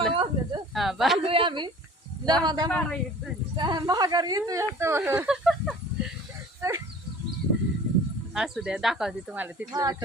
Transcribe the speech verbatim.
आम्ही दमा दमा महागारी येतो असू द्या दाखवते तुम्हाला तिथलं.